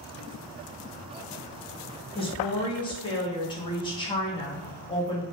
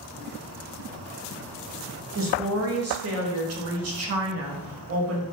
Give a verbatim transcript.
His glorious failure to reach China opened